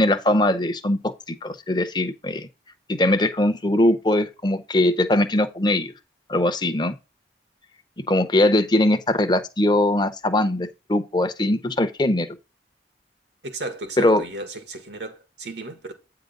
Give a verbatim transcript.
la fama de son tóxicos, es decir, eh, si te metes con su grupo es como que te estás metiendo con ellos, algo así, ¿no? Y como que ya le tienen esa relación a esa banda, a ese grupo, así, incluso al género. Exacto, exacto. Pero, Y ya se, se genera. Sí, dime, pero.